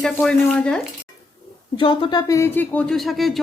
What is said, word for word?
এটা করে নেওয়া যায়। যতটা পেরেছি কচু শাকের